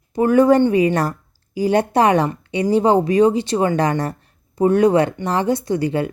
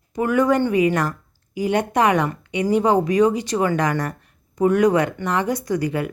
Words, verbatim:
പുള്ളുവൻ വീണ, ഇലത്താളം എന്നിവ ഉപയോഗിച്ചുകൊണ്ടാണ് പുള്ളുവർ നാഗസ്തുതികൾ